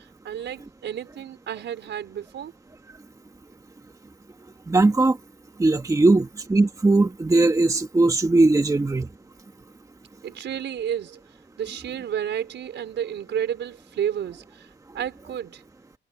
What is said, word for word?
unlike anything I had had before. Bangkok, lucky you. Street food there is supposed to be legendary. It really is. The sheer variety and the incredible flavors. I could